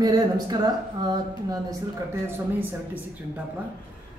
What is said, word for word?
मेरे नमस्कार, ನನ್ನ ಹೆಸರು ಕಟ್ಟೆ ಸ್ವಾಮಿ ಸೆವೆಂಟಿ ಸಿಕ್ಸ್ ವೆಂಕಟಾಪುರ.